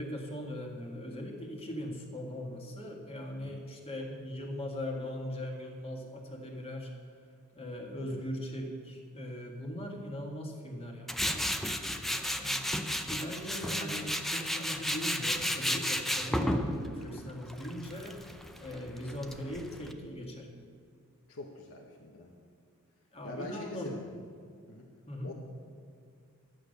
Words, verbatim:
Özellikle son dönemlerde özellikle iki bin sonu olması, yani işte Yılmaz Erdoğan, Cem Yılmaz, Ata Demirer, e, Özgür Çevik, e, bunlar inanılmaz filmler yapmış. Vizyonları tehlikeli geçer. Çok güzel bir filmdi. Ya ben şey